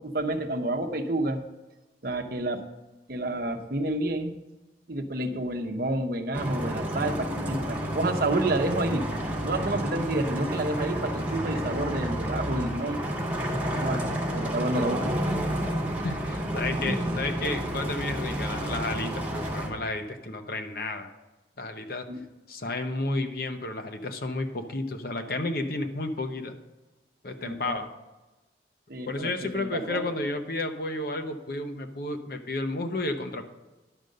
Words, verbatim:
usualmente cuando hago pechuga, la, que, la, que la afinen bien y después le echo buen limón, buen ajo, buena sal para que, para que coja sabor y la dejo ahí. No la pongo que se entierre, sino que la dejo ahí para que sienta el sabor del ajo y limón. ¿Sabes qué? ¿Sabes qué? Cosa bien rica, las alitas, pero las alitas que no traen nada. Las alitas saben muy bien, pero las alitas son muy poquitos. O sea, la carne que tiene es muy poquita. Pues te empava. Sí, por eso yo siempre prefiero cuando yo pido pollo o algo, pido, me, pudo, me pido el muslo y el contrapo.